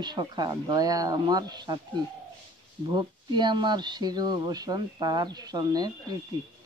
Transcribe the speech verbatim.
সখা দয়া আমার সাথী, ভক্তি আমার শিরোভূষণ, তার সনে প্রীতি।